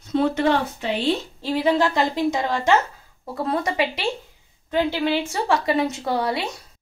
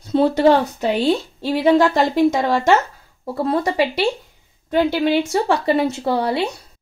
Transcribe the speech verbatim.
స్మూత్గా వస్తాయి. ఈ విధంగా కలిపిన తర్వాత ఒక మూత పెట్టి ట్వంటీ మినిట్స్ పక్కన ఉంచుకోవాలి.